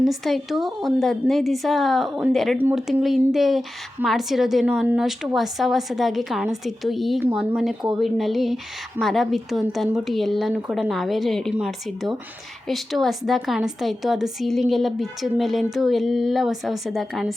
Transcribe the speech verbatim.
ಅನ್ನಿಸ್ತಾ ಇತ್ತು. ಒಂದು ಹದಿನೈದು ದಿವಸ ಒಂದು ಎರಡು ಮೂರು ತಿಂಗಳು ಹಿಂದೆ ಮಾಡಿಸಿರೋದೇನೋ ಅನ್ನೋಷ್ಟು ಹೊಸ ಹೊಸದಾಗಿ ಕಾಣಿಸ್ತಿತ್ತು. ಈಗ ಮೊನ್ನೆ ಮೊನ್ನೆ ಕೋವಿಡ್ನಲ್ಲಿ ಮರ ಬಿತ್ತು ಅಂತ ಅಂದ್ಬಿಟ್ಟು ಎಲ್ಲನೂ ಕೂಡ ನಾವೇ ರೆಡಿ ಮಾಡಿಸಿದ್ದು. ಎಷ್ಟು ಹೊಸ್ದಾಗಿ ಕಾಣಿಸ್ತಾ ಇತ್ತು. ಅದು ಸೀಲಿಂಗ್ ಎಲ್ಲ ಬಿಚ್ಚಿದ ಮೇಲೆ ಅಂತೂ ಎಲ್ಲ ಹೊಸ ಹೊಸದಾಗಿ ಕಾಣಿಸ್ತಾ